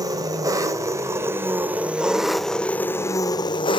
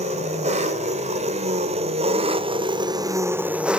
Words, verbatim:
(no speech)